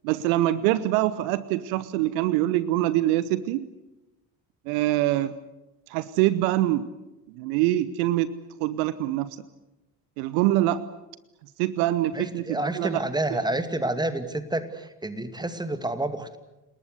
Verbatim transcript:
بس لما كبرت بقى وفقدت الشخص اللي كان بيقول لي الجمله دي اللي هي ستي، أه حسيت بقى ان يعني ايه كلمه خد بالك من نفسك الجمله، لا حسيت بقى ان عرفت فكره عرفت الجمله لا بعدها عرفت بعدها من ستك ان تحس ان طعمها مختلف.